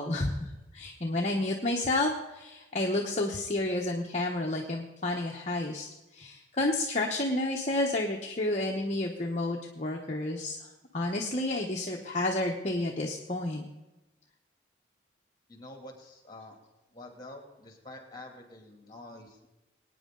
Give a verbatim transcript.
And when I mute myself, I look so serious on camera like I'm planning a heist. Construction noises are the true enemy of remote workers. Honestly, I deserve hazard pay at this point. You know what's uh what though? Despite everything, noise